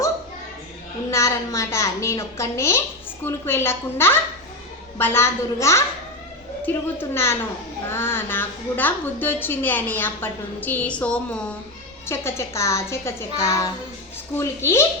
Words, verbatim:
ఉన్నారనమాట. నేను ఒక్కనే స్కూల్కి వెళ్ళకుండా బలాదురుగా తిరుగుతున్నాను. నాకు కూడా బుద్ధి వచ్చింది అని అప్పటి నుంచి సోము చెక్క చెక్క చెక్క చెక్క స్కూల్కి